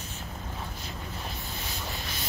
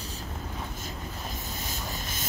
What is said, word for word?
(no speech)